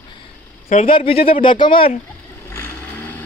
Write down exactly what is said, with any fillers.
सरदार पीछे से धक्का मार।